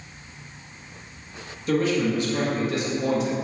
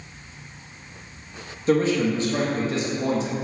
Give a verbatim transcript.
The restaurant was frankly disappointing.